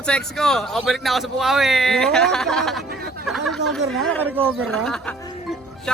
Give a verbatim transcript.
Sex ko, o balik na ako sa Bukawi. Recover na, recover na.